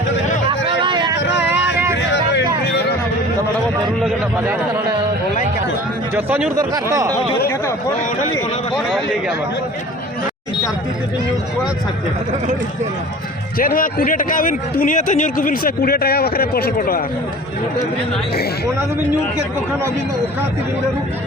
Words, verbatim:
जो न्यूर दरकार तो चेन हुआ कुड़े टका बिन पुनिया तो न्यूर कुबिन से कुड़े टका बखरे पर सपोर्टवा ओना बिन न्यूर के बखन अबिन ओका तिबिन